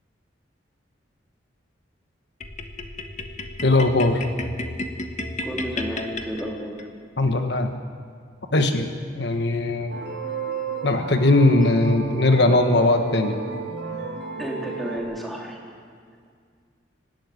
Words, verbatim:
ايه الاخبار؟ كله تمام، انت إيه الاخبار؟ الحمد لله. وحشني يعني. احنا محتاجين آه، نرجع نقعد مع بعض تاني. انت كمان يا صاحبي.